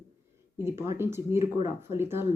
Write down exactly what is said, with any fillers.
ఇది పాటించి మీరు కూడా ఫలితాలు